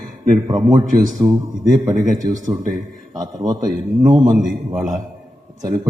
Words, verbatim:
నేను ప్రమోట్ చేస్తూ ఇదే పనిగా చేస్తుంటే ఆ తర్వాత ఎన్నో మంది వాళ్ళ చనిపోయి